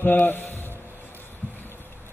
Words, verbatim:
Uh,